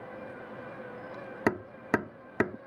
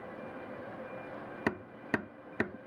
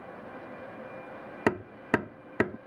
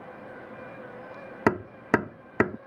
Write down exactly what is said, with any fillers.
(no speech)